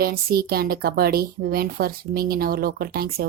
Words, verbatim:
and seek and kabaddi. We went for swimming in our local tanks.